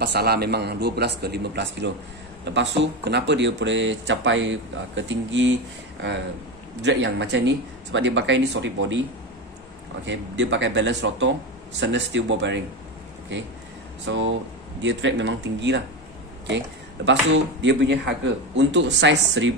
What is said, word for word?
Masalah memang dua belas ke lima belas kilo. Lepas tu kenapa dia boleh capai uh, ketinggi uh, drag yang macam ni? Sebab dia pakai ni solid body. Okay, dia pakai balance rotor, stainless steel ball bearing. Okay, so dia drag memang tinggi lah. Okay, lepas tu dia punya harga untuk size seribu